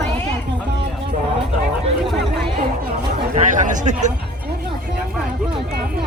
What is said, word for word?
ใช่แล้ว